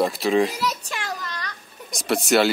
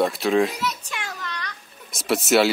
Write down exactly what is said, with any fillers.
który specjalizuje